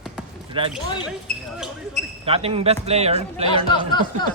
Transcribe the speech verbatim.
Drag. Cutting best player. Player na.